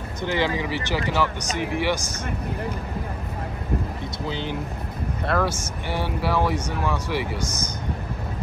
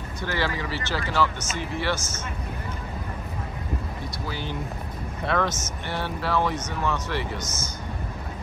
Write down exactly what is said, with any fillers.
Today I'm going to be checking out the C V S between Paris and Bally's in Las Vegas.